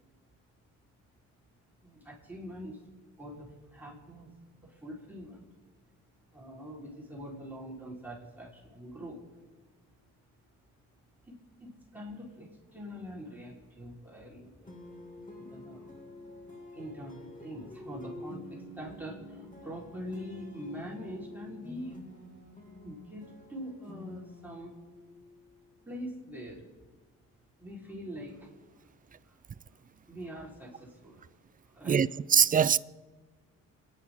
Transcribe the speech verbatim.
Achievements or the happiness, the fulfillment, uh, which is about the long-term satisfaction and growth. It, it's kind of external and reactive, while the internal things or the conflicts that are properly managed, and we get to uh, some place where we feel like we are successful, right? Yes, that's